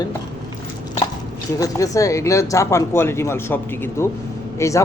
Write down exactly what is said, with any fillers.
ঠিক আছে ঠিক আছে এগুলো জাপান কোয়ালিটি মাল সবটি কিন্তু এই